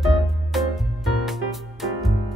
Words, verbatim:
(no speech)